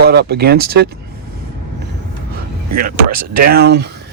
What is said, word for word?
butt up against it. You're gonna press it down